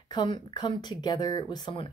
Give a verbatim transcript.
come come together with someone